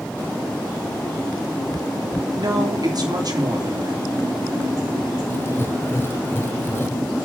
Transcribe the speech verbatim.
Now it's much more.